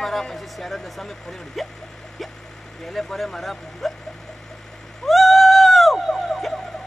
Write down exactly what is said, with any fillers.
મારા પછી શેર દશા મે ફરી વળી પેલે પરે મારા